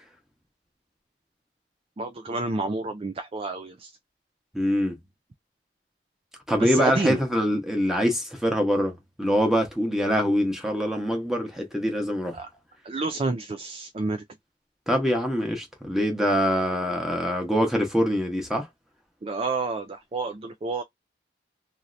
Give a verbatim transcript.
برضه كمان المعمورة بيمدحوها قوي يا اسطى. امم طب ايه بس بقى قديمة. الحتت ال- اللي عايز تسافرها بره، اللي هو بقى تقول يا لهوي ان شاء الله لما اكبر الحتة دي لازم اروح؟ لوس أنجلوس أمريكا. طب يا عم قشطة، ليه ده؟ جوه كاليفورنيا دي صح؟ ده اه ده حوار، دول حوار.